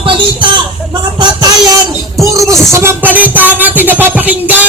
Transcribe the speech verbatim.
balita, mga patayan, puro masasamang balita ang ating napapakinggan.